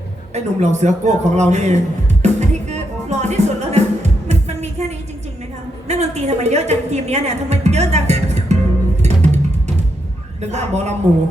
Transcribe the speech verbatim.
ไอ้หนุ่มเหล่าเสือโก้ของเรานี่เองนี่คือหล่อที่สุดแล้วนะมันมันมีแค่นี้จริงๆไหมคะนักดนตรีทำไมเยอะจังทีมนี้เนี่ยทำไมเยอะจังนึกว่าหมอลำหมู่